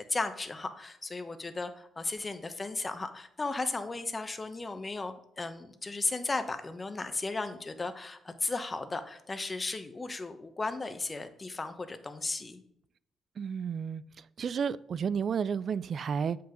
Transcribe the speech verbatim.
的价值哈。所以我觉得，呃，谢谢你的分享哈。那我还想问一下说，你有没有，嗯，就是现在吧，有没有哪些让你觉得，呃，自豪的，但是是与物质无关的一些地方或者东西？嗯，其实我觉得您问的这个问题还